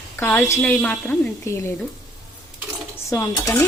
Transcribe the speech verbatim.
కాల్చినవి మాత్రం నేను తీయలేదు. సో అందుకని